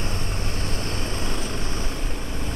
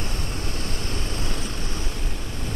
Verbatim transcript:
(no speech)